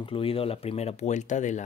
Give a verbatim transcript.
concluido la primera vuelta de la